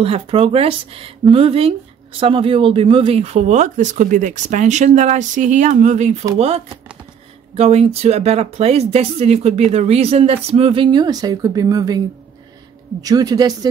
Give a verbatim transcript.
will have progress. Moving, some of you will be moving for work. This could be the expansion that I see here, moving for work, going to a better place. Destiny could be the reason that's moving you. So you could be moving due to destiny.